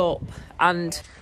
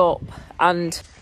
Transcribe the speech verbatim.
up and